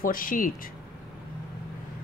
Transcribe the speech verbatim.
for sheet.